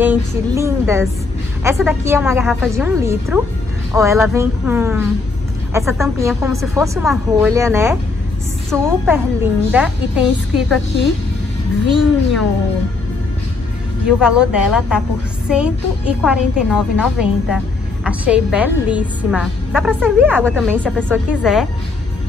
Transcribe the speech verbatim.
Gente, lindas! Essa daqui é uma garrafa de um litro. Ó, ela vem com essa tampinha como se fosse uma rolha, né? Super linda. E tem escrito aqui vinho. E o valor dela tá por cento e quarenta e nove reais e noventa centavos. Achei belíssima. Dá pra servir água também, se a pessoa quiser.